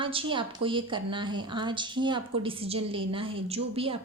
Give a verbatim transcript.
आज ही आपको ये करना है, आज ही आपको डिसीजन लेना है। जो भी आप